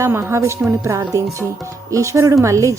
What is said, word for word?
మహావిష్ణువుని ప్రార్థించి ఈశ్వరుడు మళ్ళీ